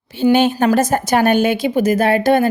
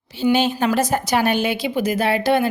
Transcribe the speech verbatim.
പിന്നെ നമ്മുടെ ചാനലിലേക്ക് പുതിയതായിട്ട് വന്നിട്ട്